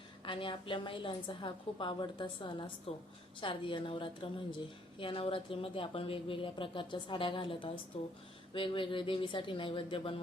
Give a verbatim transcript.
आणि आपल्या महिलांचा हा खूप आवडता सण असतो शारदीय नवरात्र म्हणजे. या नवरात्रीमध्ये आपण वेगवेगळ्या प्रकारच्या साड्या घालत असतो, वेगवेगळे देवीसाठी नैवेद्य बनवत